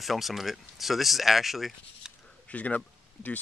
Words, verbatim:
film some of it. So this is Ashley. She's gonna do